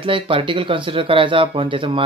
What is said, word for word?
त्यातला एक particle consider करायचा आपण, त्याचं